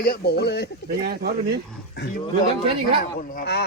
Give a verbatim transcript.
เยอะโบเลยเป็นไงพอสวันนี้มันต้องเช็ดอีกแล้ว